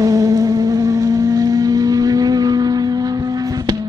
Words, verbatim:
(no speech)